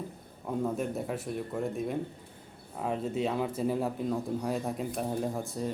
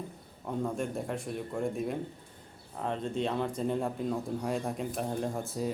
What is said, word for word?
অন্যদের দেখার সুযোগ করে দিবেন। আর যদি আমার চ্যানেলে আপনি নতুন হয়ে থাকেন তাহলে হচ্ছে